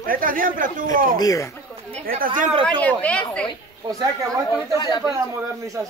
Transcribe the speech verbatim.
Esta siempre estuvo. Esta siempre estuvo. O sea que vos estuviste siempre en la modernización.